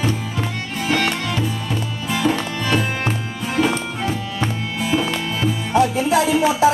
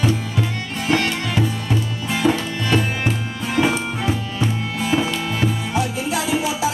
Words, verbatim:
गिनगाडी motor